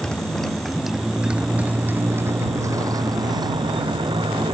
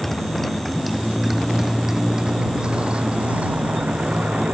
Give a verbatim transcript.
(no speech)